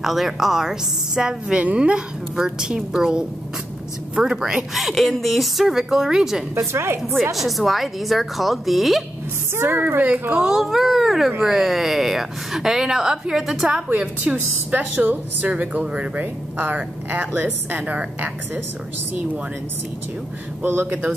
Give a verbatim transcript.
Now there are seven vertebral vertebrae in the cervical region. That's right. Which seven. is why these are called the cervical, cervical vertebrae. Okay, now up here at the top we have two special cervical vertebrae, our atlas and our axis, or C one and C two. We'll look at those